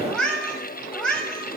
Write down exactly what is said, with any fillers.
(no speech)